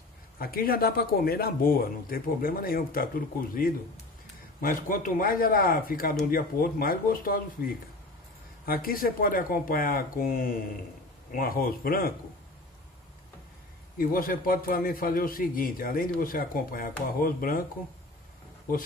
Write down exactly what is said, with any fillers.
Aqui já dá para comer na boa, não tem problema nenhum, porque tá tudo cozido. Mas quanto mais ela ficar de um dia para o outro, mais gostoso fica. Aqui você pode acompanhar com um arroz branco. E você pode também fazer o seguinte, além de você acompanhar com arroz branco,